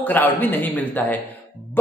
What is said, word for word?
Crowd भी नहीं मिलता है।